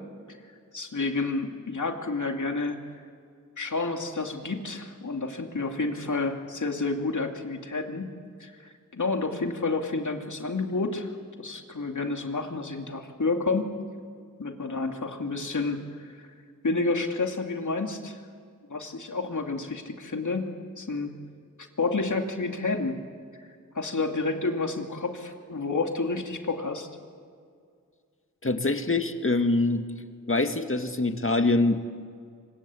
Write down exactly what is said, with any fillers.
Deswegen, ja, können wir gerne schauen, was es da so gibt. Und da finden wir auf jeden Fall sehr, sehr gute Aktivitäten. Genau, und auf jeden Fall auch vielen Dank fürs Angebot. Das können wir gerne so machen, dass ich einen Tag früher komme, damit wir da einfach ein bisschen weniger Stress haben, wie du meinst. Was ich auch immer ganz wichtig finde, sind sportliche Aktivitäten. Hast du da direkt irgendwas im Kopf, worauf du richtig Bock hast? Tatsächlich ähm, weiß ich, dass es in Italien